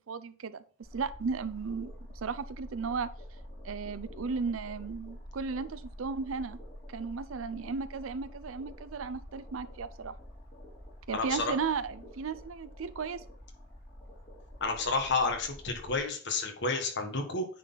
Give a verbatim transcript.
فاضي وكده، بس لأ ن بصراحة فكرة إن هو آآ بتقول إن كل اللي أنت شُفتهم هنا كانوا مثلًا يا إمّا كذا، يا إمّا كذا، يا إمّا كذا، لأ أنا أختلف معاك فيها بصراحة. كان أنا في ناس بصرا هنا في ناس هنا كتير كويسة. أنا بصراحة أنا شُفت الكويس، بس الكويس عندكم